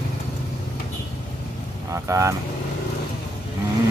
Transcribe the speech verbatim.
Makan. Hmm.